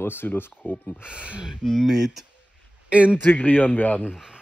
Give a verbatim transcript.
Oszilloskopen mit integrieren werden.